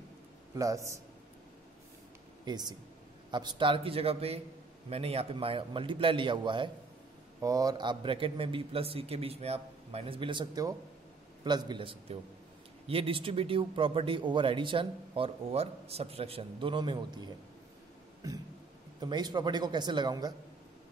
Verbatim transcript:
Plus ए सी। अब star की जगह पे मैंने यहाँ पे मल्टीप्लाई लिया हुआ है, और आप ब्रैकेट में बी प्लस सी के बीच में आप माइनस भी ले सकते हो, प्लस भी ले सकते हो। ये डिस्ट्रीब्यूटिव प्रॉपर्टी ओवर एडिशन और ओवर सब्सट्रैक्शन दोनों में होती है। तो मैं इस प्रॉपर्टी को कैसे लगाऊंगा,